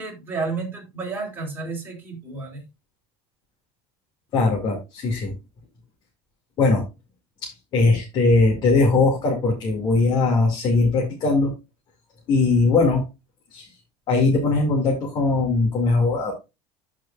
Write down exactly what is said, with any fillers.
realmente vayas a alcanzar ese equipo, ¿vale? Claro, claro, sí, sí. Bueno, este, te dejo, Oscar, porque voy a seguir practicando y bueno, ahí te pones en contacto con, con mis abogados.